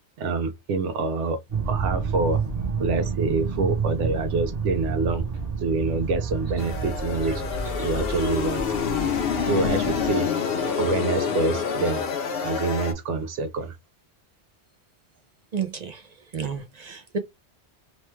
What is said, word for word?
um, him or, or her for, let's say, a fool, or that you are just playing along to, you know, get some benefits in which you actually want. So I should say awareness first, then agreement comes second. Okay. Now,